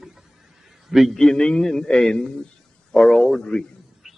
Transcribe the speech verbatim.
Beginning and ends are all dreams.